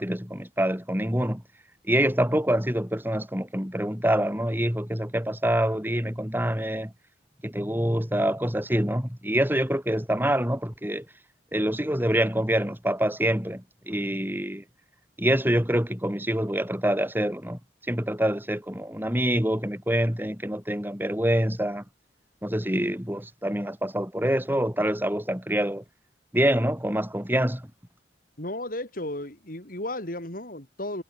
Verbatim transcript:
eso con mis padres, con ninguno. Y ellos tampoco han sido personas como que me preguntaban, ¿no? Hijo, ¿qué es lo que ha pasado? Dime, contame, ¿qué te gusta? Cosas así, ¿no? Y eso yo creo que está mal, ¿no? Porque eh, los hijos deberían confiar en los papás siempre. Y, y eso yo creo que con mis hijos voy a tratar de hacerlo, ¿no? Siempre tratar de ser como un amigo, que me cuenten, que no tengan vergüenza. No sé si vos también has pasado por eso, o tal vez a vos te han criado bien, ¿no? Con más confianza. No, de hecho, i- igual, digamos, ¿no? Todos los